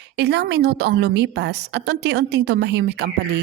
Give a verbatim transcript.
Ilang minuto ang lumipas at unti-unting tumahimik ang paligid.